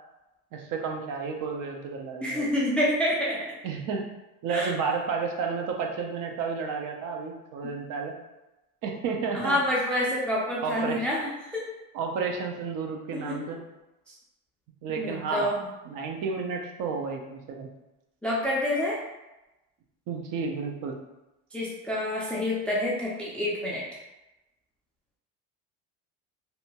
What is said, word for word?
इससे कम क्या ही, कोई भी युद्ध कर लेंगे। वैसे भारत पाकिस्तान में तो पच्चीस मिनट का भी लड़ा गया था अभी थोड़े दिन पहले। हाँ बट वो ऐसे प्रॉपर था नहीं ना। ऑपरेशन ऑपरेशन सिंदूर के नाम से। लेकिन वही हाँ, तो। नाइन्टी मिनट्स तो होगा ही कम से कम। लॉक करते थे। जी बिल्कुल। जिसका सही उत्तर है थर्टी एट मिनट।